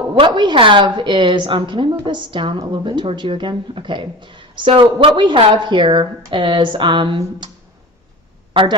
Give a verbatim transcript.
what we have is, um, can I move this down a little bit mm-hmm. towards you again? Okay. So what we have here is um, our